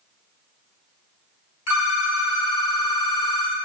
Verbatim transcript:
(no speech)